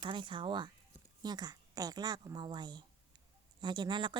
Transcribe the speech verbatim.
ทำให้เขาอ่ะเนี่ยค่ะแตกรากออกมาไวหลังจากนั้นเราก็